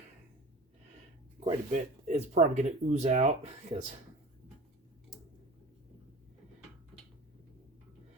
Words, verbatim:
quite a bit is probably going to ooze out because